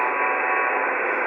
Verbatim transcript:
(no speech)